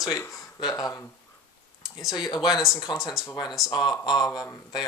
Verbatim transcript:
Sweet. But, um, so awareness and content of awareness are, are um, they